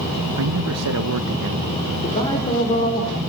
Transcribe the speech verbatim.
I never said a word to him. Goodbye, Bobo.